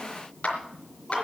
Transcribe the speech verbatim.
(no speech)